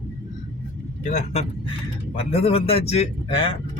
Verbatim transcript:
வந்தது வந்தாச்சு.